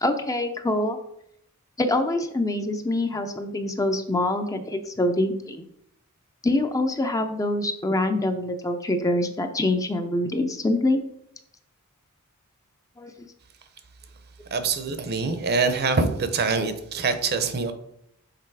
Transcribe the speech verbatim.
Okay, cool. It always amazes me how something so small can hit so deeply. Do you also have those random little triggers that change your mood instantly? Absolutely, and half the time it catches me